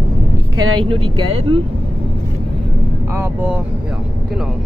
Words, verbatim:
Ich kenne eigentlich nur die gelben. Aber ja, genau.